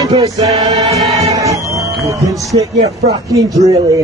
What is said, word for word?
percent. You can stick your fucking drill in.